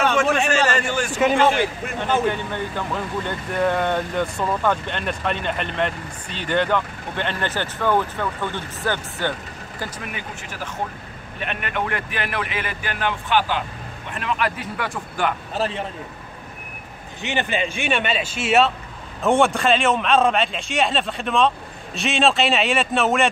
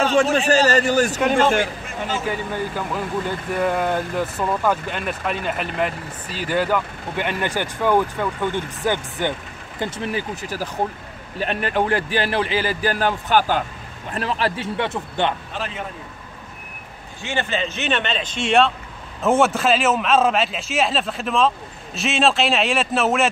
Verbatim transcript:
هاد المسائل هذه الله يسكن كلمه انا كلمه اللي كنبغي نقول هاد السلطات بان تلقى لنا حل مع هذا السيد هذا وبان تتفاوت تفاوت حدود بزاف بزاف. كنتمنى يكون شي تدخل لان الاولاد ديالنا والعيالات ديالنا في خطر وحنا ما قادينش نباتوا في الدار. راني راني جينا في جينا مع العشيه، هو دخل عليهم مع الربعه العشيه، حنا في الخدمه جينا لقينا عيالاتنا وولاد